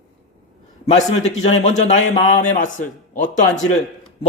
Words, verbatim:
말씀을 듣기 전에 먼저 나의 마음의 맛을 어떠한지를